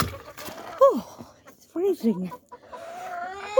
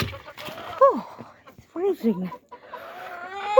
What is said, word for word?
Oh, it's freezing.